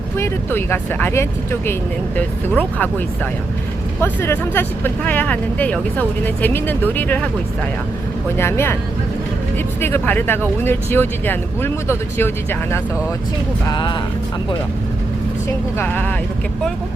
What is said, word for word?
푸에르토 이가스 아르헨틴 쪽에 있는 데로 가고 있어요. 버스를 삼사십 분 타야 하는데 여기서 우리는 재밌는 놀이를 하고 있어요. 뭐냐면 립스틱을 바르다가 오늘 지워지지 않는, 물 묻어도 지워지지 않아서 친구가 안 보여. 친구가 이렇게 뻘겋게